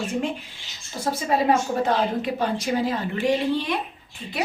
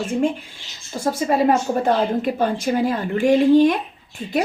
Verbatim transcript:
में। तो सबसे पहले मैं आपको बता दूं कि पाँच छः मैंने आलू ले लिए हैं, ठीक है।